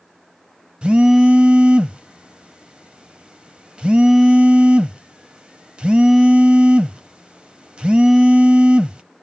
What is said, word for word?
(no speech)